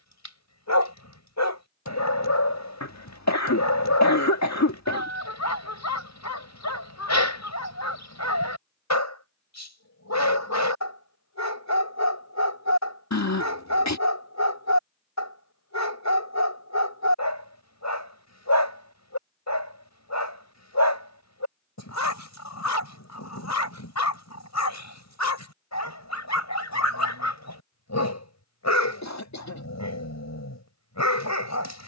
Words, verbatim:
(no speech)